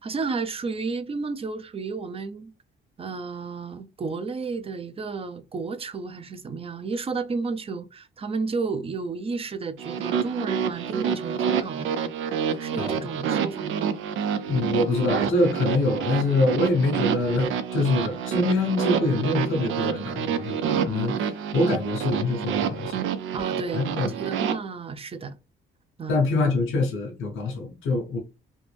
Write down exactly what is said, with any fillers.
好像还属于乒乓球，属于我们呃国内的一个国球还是怎么样？一说到乒乓球，他们就有意识的觉得中国人玩乒乓球挺好的，也是有这种说法吗？嗯，我不知道，这个可能有，但是我也没觉得，就是身边几乎也没有特别多人打乒乓球，可能我感觉是人数说的关系。啊，对，篮球的话是的，嗯。但乒乓球确实有高手，就我